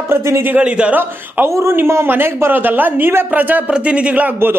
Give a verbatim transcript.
ಪ್ರತಿನಿಧಿಗಳಿದಾರೋ ಅವರು ನಿಮ್ಮ ಮನೆಗೆ ಬರೋದಲ್ಲ, ನೀವೇ ಪ್ರಜಾಪ್ರತಿನಿಧಿಗಳಾಗ್ಬೋದು.